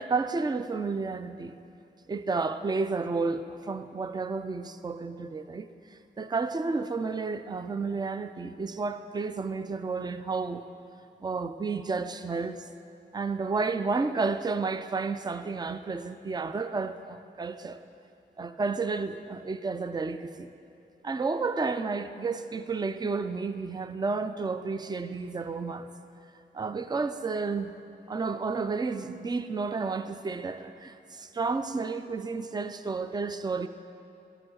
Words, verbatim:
Cultural familiarity, it uh, plays a role from whatever we've spoken today, right? The cultural familiar, uh, familiarity is what plays a major role in how uh, we judge smells. And while one culture might find something unpleasant, the other cul- uh, culture uh, consider uh, it as a delicacy. And over time, I guess people like you and me, we have learned to appreciate these aromas. Uh, because um, on, a, on a very deep note, I want to say that strong smelling cuisines tell, sto- tell stories